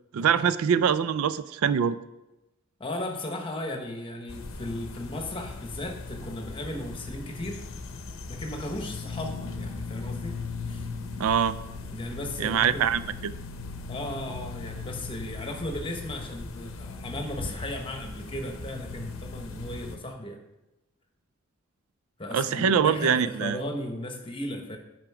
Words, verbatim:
تعرف ناس كتير بقى اظن من الوسط الفني برضه. اه لا بصراحة اه يعني يعني في ال- في المسرح بالذات كنا بنقابل ممثلين كتير، لكن ما كانوش صحابنا يعني، فاهم قصدي؟ اه، يعني بس هي معرفة ممكن عامة كده. اه اه آه، يعني بس يعرفنا بالاسم عشان عملنا مسرحية معاه قبل كده بتاع، لكن طبعا ان هو يبقى صاحبي يعني، بس فاصل حلوة برضه يعني. يحيى ال- الفخراني وناس تقيلة، فاهم؟